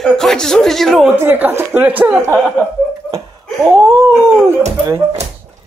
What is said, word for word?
같이 소리 질러 어떻게 깜짝 놀랐잖아. 오.